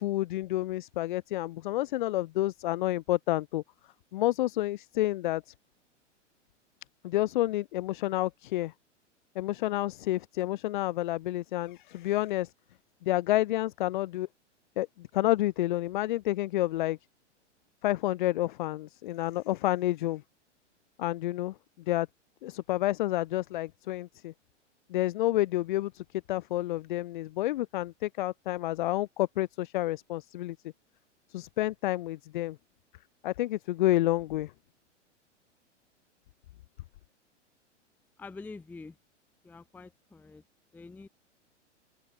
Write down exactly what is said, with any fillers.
food, indomie, spaghetti and books. I'm not saying all of those are not important too. I'm also saying saying that they also need emotional care, emotional safety, emotional availability, and to be honest, their guidance cannot do eh, cannot do it alone. Imagine taking care of like five hundred orphans in an orphanage home, and you know their supervisors are just like twenty. There's no way they'll be able to cater for all of them needs. But if we can take out time as our own corporate social responsibility to spend time with them, I think it will go a long way. I believe you. You are quite correct. They need